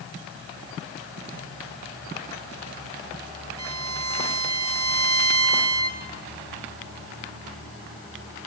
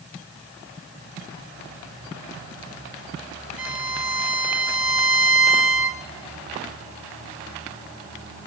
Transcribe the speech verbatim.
(no speech)